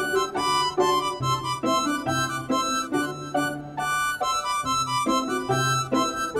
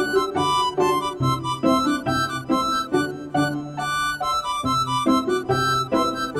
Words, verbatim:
(no speech)